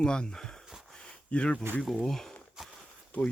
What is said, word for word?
만 일을 벌이고 또